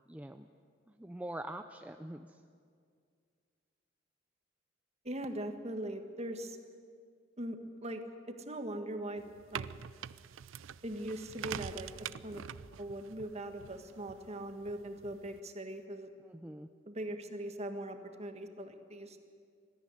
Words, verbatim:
you know, more options. Yeah, definitely. There's mm, like it's no wonder why like it used to be that like a ton of people would move out of a small town, move into a big city because Mhm. the bigger cities have more opportunities for like these